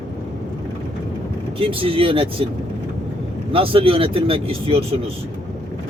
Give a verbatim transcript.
Kim sizi yönetsin? Nasıl yönetilmek istiyorsunuz?